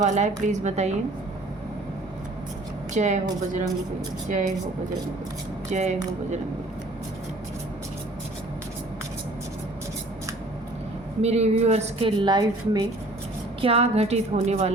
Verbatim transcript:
वाला है, प्लीज़ बताइए। जय हो बजरंग बली, जय हो बजरंग बली, जय हो बजरंग बली। मेरे व्यूअर्स के लाइफ में क्या घटित होने वाला